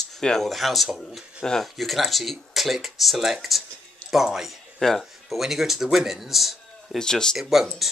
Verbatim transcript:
yeah. or the household, uh-huh. you can actually click select buy. Yeah. But when you go to the women's, it's just it won't.